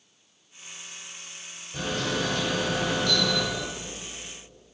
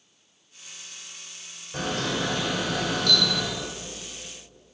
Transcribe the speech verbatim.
(no speech)